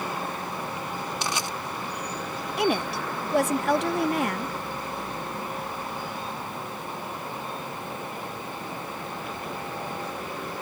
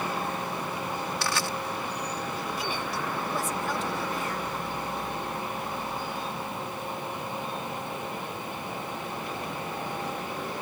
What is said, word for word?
In it was an elderly man.